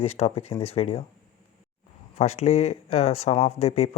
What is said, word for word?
these topics in this video. Firstly, uh, some of the people